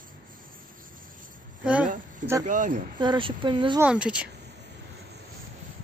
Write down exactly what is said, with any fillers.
Zaraz się powinno złączyć.